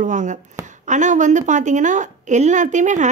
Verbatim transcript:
சொல்லுவாங்க. ஆனால் வந்து பார்த்தீங்கன்னா எல்லாத்தையுமே